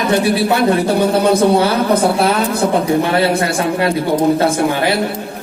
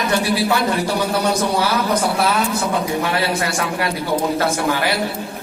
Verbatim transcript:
Ada titipan dari teman-teman semua peserta sebagaimana yang saya sampaikan di komunitas kemarin.